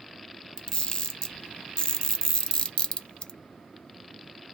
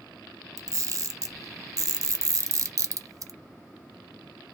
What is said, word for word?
(no speech)